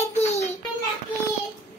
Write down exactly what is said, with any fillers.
Lagi, lagi.